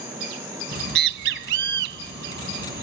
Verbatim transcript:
(no speech)